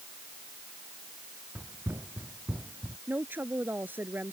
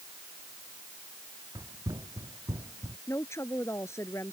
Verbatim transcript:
No trouble at all, said Rem.